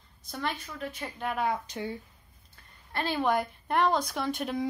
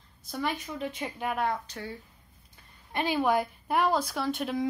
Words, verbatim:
So make sure to check that out too. Anyway, now let's go into the